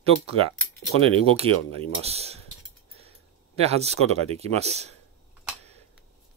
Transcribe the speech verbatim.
ロックがこのように動くようになります。で、外すことができます。